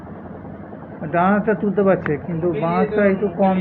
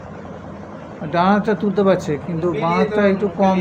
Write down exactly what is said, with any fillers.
ডান হাতটা তুলতে পারছে কিন্তু বাঁ হাতটা একটু কম